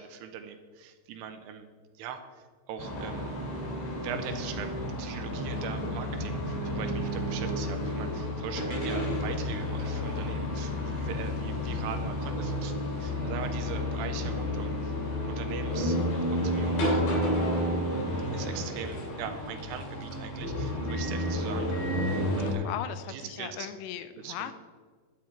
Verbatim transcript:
für Unternehmen, wie man ähm, ja auch ähm, Werbetexte schreibt, Psychologie hinter Marketing, wobei ich mich damit beschäftigt habe, wie man Social Media Beiträge macht für Unternehmen, für, wie viral man Content funktioniert. Also einmal diese Bereiche rund um Unternehmensoptimierung ist extrem, ja, mein Kerngebiet eigentlich, wo ich sehr viel zu sagen kann. Wow, das hört sich ja irgendwie wahr.